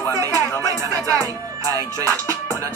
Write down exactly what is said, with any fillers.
完美，然后麦当劳这里 hydrate。